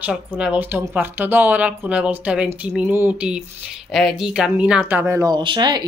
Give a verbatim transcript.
alcune volte un quarto d'ora, alcune volte venti minuti eh, di camminata veloce.